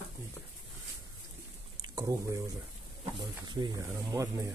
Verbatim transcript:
Круглые уже, большие, громадные.